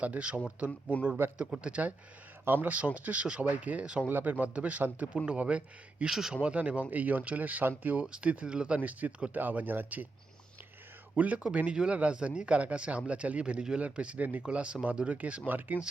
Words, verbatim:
তাদের সমর্থন পুনর্ব্যক্ত করতে চায়। আমরা সংশ্লিষ্ট সবাইকে সংলাপের মাধ্যমে শান্তিপূর্ণভাবে ইস্যু সমাধান এবং এই অঞ্চলের শান্তি ও স্থিতিশীলতা নিশ্চিত করতে আহ্বান জানাচ্ছি। উল্লেখ্য, ভেনিজুয়েলার রাজধানী কারাকাসে হামলা চালিয়ে ভেনিজুয়েলার প্রেসিডেন্ট নিকোলাস মাদুরোকে মার্কিন